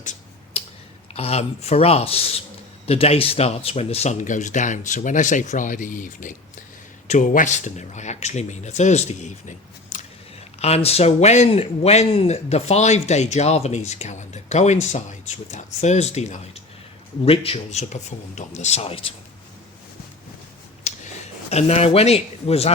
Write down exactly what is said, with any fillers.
Um, for us, the day starts when the sun goes down. So when I say Friday evening, to a Westerner, I actually mean a Thursday evening. And so when when the five-day Javanese calendar coincides with that Thursday night, rituals are performed on the site. And now when it was